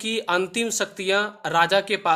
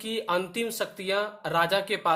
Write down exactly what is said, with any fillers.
की अंतिम शक्तियां राजा के पास